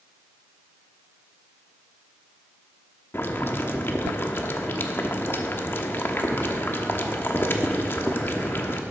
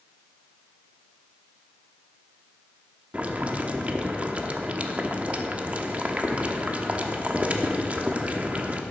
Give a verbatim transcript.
(no speech)